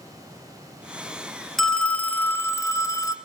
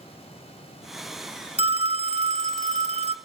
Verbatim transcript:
(no speech)